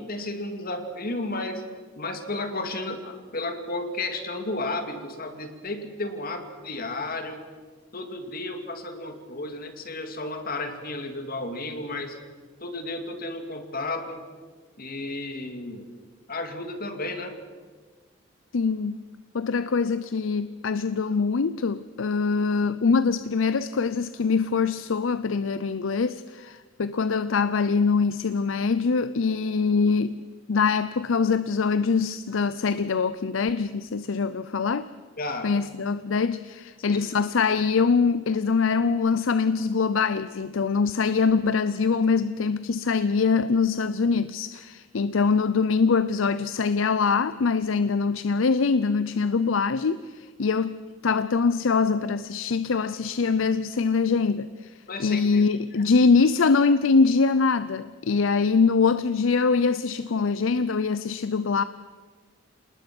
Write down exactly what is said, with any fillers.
não tem sido um desafio, mas, mas pela, questão, pela questão do hábito, sabe? De ter que ter um hábito diário, todo dia eu faço alguma coisa, nem que seja só uma tarefinha ali do Duolingo, mas todo dia eu estou tendo contato e ajuda também, né? Sim. Outra coisa que ajudou muito, uh, uma das primeiras coisas que me forçou a aprender o inglês foi quando eu estava ali no ensino médio e, na época, os episódios da série The Walking Dead, não sei se você já ouviu falar, ah. conhece The Walking Dead? Eles só saíam, eles não eram lançamentos globais, então não saía no Brasil ao mesmo tempo que saía nos Estados Unidos. Então, no domingo o episódio saía lá, mas ainda não tinha legenda, não tinha dublagem, e eu tava tão ansiosa para assistir que eu assistia mesmo sem legenda. Mas e de início eu não entendia nada, e aí no outro dia eu ia assistir com legenda, eu ia assistir dublado.